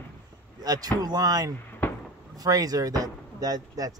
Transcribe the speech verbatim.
a two-line phraser that that that's